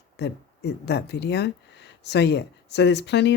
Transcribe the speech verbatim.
that that video. So yeah, so there's plenty